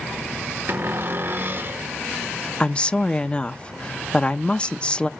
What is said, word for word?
I'm sorry enough, but I mustn't slip